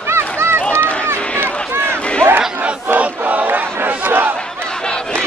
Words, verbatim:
احنا السلطة واحنا الشعب.